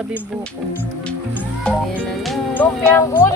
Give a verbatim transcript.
Bibuo. Ayan na lang. Lumpiang